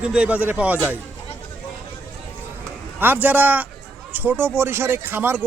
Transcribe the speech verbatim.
কিন্তু এই বাজারে পাওয়া যায়। আর যারা ছোট পরিসরে খামার